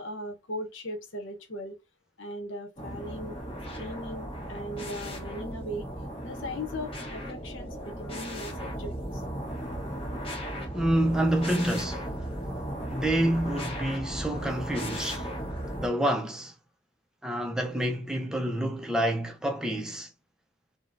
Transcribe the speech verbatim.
uh, courtship's ritual and uh, falling, screaming, and uh, running away, the signs of affections between the centuries. Mm, and the filters, they would be so confused. The ones uh, that make people look like puppies